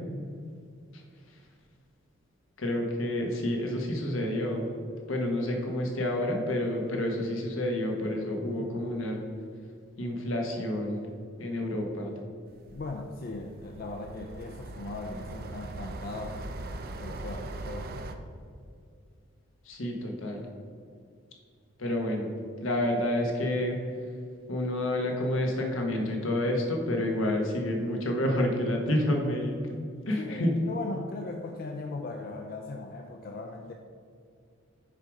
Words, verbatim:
Creo que sí, eso sí sucedió. Bueno, no sé cómo esté ahora, pero, pero eso sí sucedió, por eso hubo como una inflación en Europa. Bueno, sí, la verdad que eso sumado al mensaje tan estancado fue fuerte, fue fuerte. Sí, total. Pero bueno, la verdad es que uno habla como de estancamiento y todo esto, pero igual sigue mucho mejor que Latinoamérica. Sí, pero bueno, creo que es cuestión de tiempo para que los alcancemos, ¿eh? Porque realmente